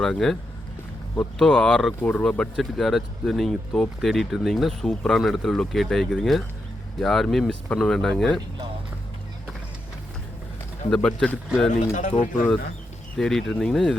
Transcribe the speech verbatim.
மொத்தம் ஆறரை கோடி ரூபா பட்ஜெட்டுக்கு யாராச்சும் நீங்கள் தோப்பு தேடிட்டு இருந்தீங்கன்னா சூப்பரான இடத்துல லொக்கேட் ஆகிக்குதுங்க. யாருமே மிஸ் பண்ண வேண்டாங்க. இந்த பட்ஜெட்டுக்கு நீங்கள் தோப்பு தேடிட்டு இருந்தீங்கன்னா இது